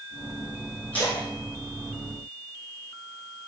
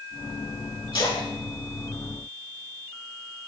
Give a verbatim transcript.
(no speech)